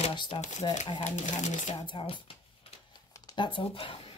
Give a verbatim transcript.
stuff that I hadn't had in his dad's house. That's soap.